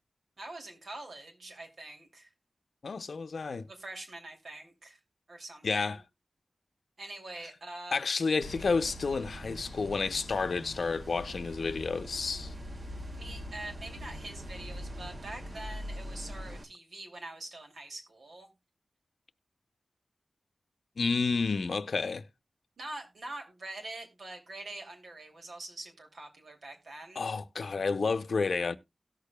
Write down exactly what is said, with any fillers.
I was in college, I think. Oh, so was I. A freshman, I think, or something. Yeah. Anyway, uh, Actually, I think I was still in high school when I started started watching his videos. he, uh, maybe not his videos, but back then it was Sorrow T V when I was still in high school. Mmm, okay. Not not Reddit, but Grade A Under A was also super popular back then. Oh God, I love Grade A.